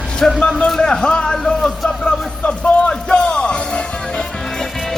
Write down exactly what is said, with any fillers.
Siedmanule, halo, zabrały z sobą!